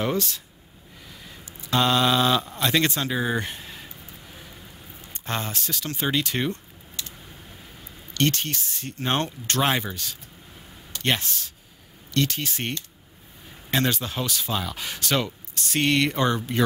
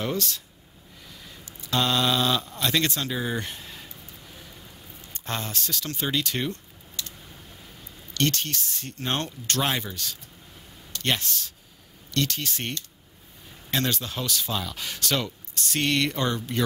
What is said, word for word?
those. Uh, I think it's under uh, System thirty-two. E T C, no, drivers. Yes, E T C, and there's the host file. So C, or your